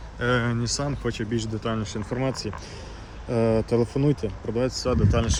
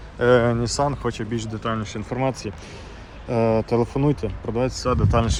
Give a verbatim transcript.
Nissan хоче більш детальніше інформації. Телефонуйте, продавець все детальніше.